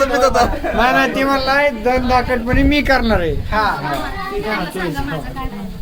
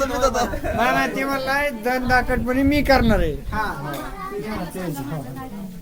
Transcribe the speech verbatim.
नाही ती म्हणला धन दाखट पण मी करणार आहे.